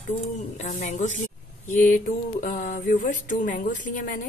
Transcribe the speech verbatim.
to mangoes ली, ये to viewers to mangoes लिए मैंने